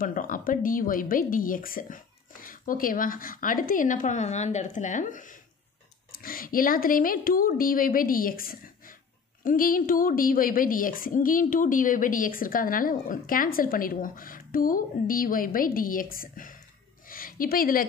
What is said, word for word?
பண்ணுறோம். அப்போ dy by dx. ஓகேவா? அடுத்து என்ன பண்ணணும்னா இந்த இடத்துல எல்லாத்துலேயுமே டூ dy by dx, இங்கேயும் டூ dy by dx, இங்கேயும் டூ dy by dx இருக்குது. அதனால் கேன்சல் பண்ணிடுவோம். Two dy by dx. இப்போ இதில்